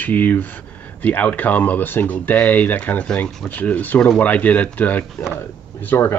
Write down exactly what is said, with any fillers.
achieve the outcome of a single day, that kind of thing, which is sort of what I did at uh, uh, Historic